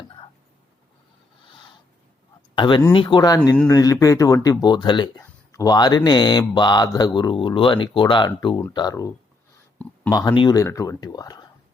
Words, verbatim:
అవన్నీ కూడా నిన్ను నిలిపేటువంటి బోధలే. వారినే బాధ గురువులు అని కూడా అంటూ ఉంటారు మహనీయులైనటువంటి వారు.